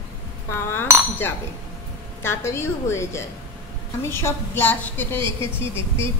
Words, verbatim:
পাওয়া যাবে, তাড়াতাড়িও হয়ে যায়। আমি সব গ্লাস কেটে রেখেছি, দেখতেই